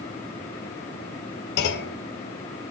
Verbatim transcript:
(no speech)